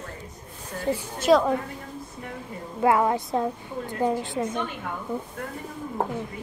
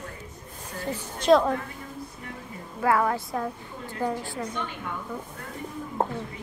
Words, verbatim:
It's Chilton. Bravo, so it's better than